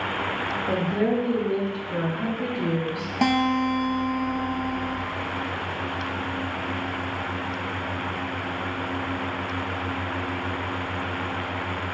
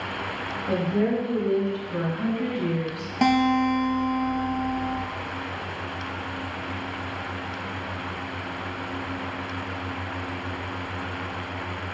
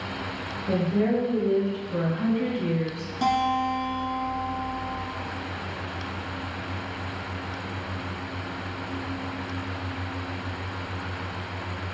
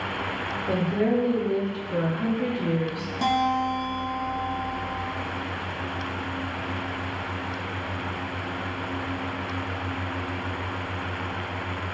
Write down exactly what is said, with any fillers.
and there we lived for a hundred years.